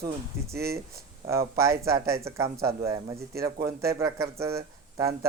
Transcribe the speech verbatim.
तिचे पाय चाटायचं काम चालू आहे, म्हणजे तिला कोणत्याही प्रकारचं ताणतणाव